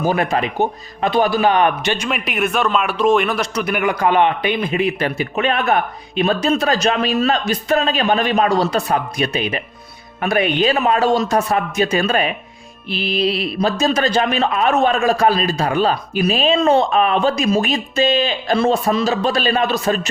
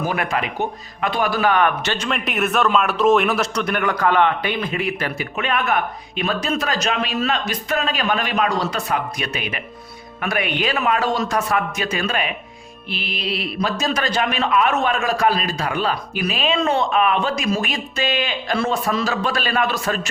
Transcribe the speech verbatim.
ಮೂರನೇ ತಾರೀಕು, ಅಥವಾ ಅದನ್ನು ಜಡ್ಜ್ಮೆಂಟಿಗೆ ರಿಸರ್ವ್ ಮಾಡಿದ್ರು ಇನ್ನೊಂದಷ್ಟು ದಿನಗಳ ಕಾಲ ಟೈಮ್ ಹಿಡಿಯುತ್ತೆ ಅಂತ ಇಟ್ಕೊಳ್ಳಿ, ಆಗ ಈ ಮಧ್ಯಂತರ ಜಾಮೀನಿನ ವಿಸ್ತರಣೆಗೆ ಮನವಿ ಮಾಡುವಂಥ ಸಾಧ್ಯತೆ ಇದೆ. ಅಂದರೆ ಏನು ಮಾಡುವಂಥ ಸಾಧ್ಯತೆ ಅಂದರೆ, ಈ ಮಧ್ಯಂತರ ಜಾಮೀನು ಆರು ವಾರಗಳ ಕಾಲ ನೀಡಿದ್ದಾರಲ್ಲ, ಇನ್ನೇನು ಆ ಅವಧಿ ಮುಗಿಯುತ್ತೆ ಅನ್ನುವ ಸಂದರ್ಭದಲ್ಲಿ ಏನಾದರೂ ಸರ್ಜ್